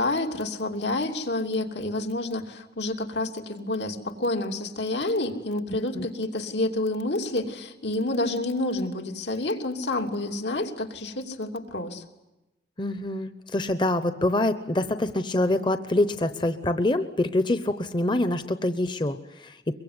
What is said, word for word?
расслабляет человека, и, возможно, уже как раз-таки в более спокойном состоянии к нему придут какие-то светлые мысли, и ему даже не нужен будет совет, он сам будет знать, как решить свой вопрос. Мгм. Слушай, да, вот бывает достаточно человеку отвлечься от своих проблем, переключить фокус внимания на что-то еще. И